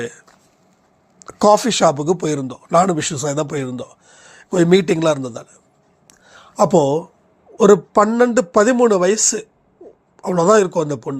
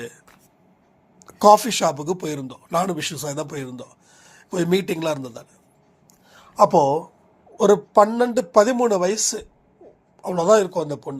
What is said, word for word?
Coffee ஷாப்புக்கு போயிருந்தோம். நானும் விஷ்ணு சாய் தான் போயிருந்தோம். போய் மீட்டிங்லாம் இருந்ததால் அப்போது ஒரு பன்னெண்டு பதிமூணு வயசு அவ்வளோதான் இருக்கும் அந்த பொண்ணு.